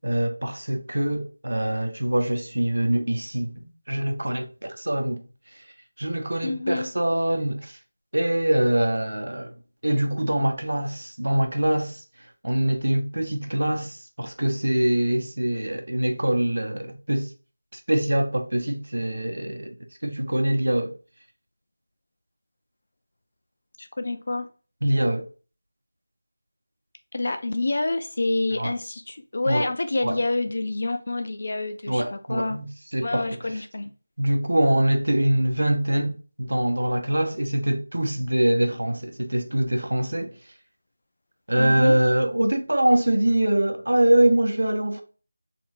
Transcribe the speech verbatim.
euh, parce que, euh, tu vois, je suis venu ici, je ne connais personne, je ne connais Mhm. personne. Et, euh, et du coup, dans ma classe, dans ma classe, on était une petite classe parce que c'est, c'est une école euh, pe- spéciale, pas petite. c'est- Est-ce que tu connais l'I A E? Je connais quoi? L'I A E. Là, l'I A E, c'est Ouais, Institut. Ouais, en ouais, fait, il y a ouais, l'I A E de Lyon, l'I A E de je ouais, sais pas ouais, quoi. c'est Ouais, ouais, je parfait. connais, je connais. Du coup, on était une vingtaine dans, dans la classe et c'était tous des, des Français. C'était tous des Français. Mhm. Euh, au départ, on se dit, euh, ah, euh, moi je vais aller en France.